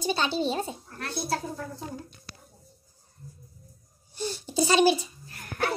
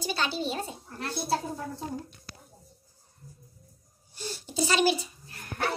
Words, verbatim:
भी काटी हुई है वैसे। हाँ, तीन चार ऊपर इतनी सारी मिर्च